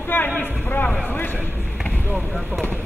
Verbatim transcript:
Рука низ, правая, слышишь? Все, готов.